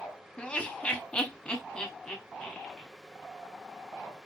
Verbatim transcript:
(no speech)